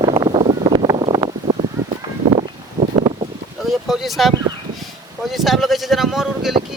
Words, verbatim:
फौजी साहब फौजी साहब लगे जना मर उड़ गए कि